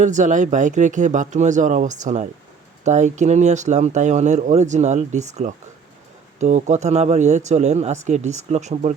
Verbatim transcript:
জ্বালায় বাইক রেখে বাথরুমে যাওয়ার অবস্থা নাই, তাই কিনে নিয়ে আসলাম তাইওয়ানের অরিজিনাল ডিস্ক লক। তো কথা না বাড়িয়ে চলেন আজকে ডিস্ক লক সম্পর্কে